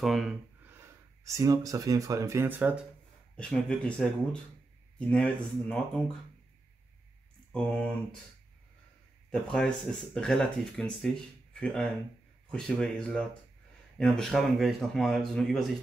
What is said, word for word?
von Sinop ist auf jeden Fall empfehlenswert. Es schmeckt wirklich sehr gut. Die Nährwerte sind in Ordnung. Und der Preis ist relativ günstig für ein Früchte-Veggie-Salat. In der Beschreibung werde ich nochmal so eine Übersicht